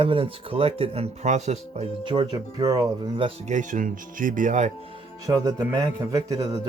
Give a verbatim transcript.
Evidence collected and processed by the Georgia Bureau of Investigation, G B I, showed that the man convicted of the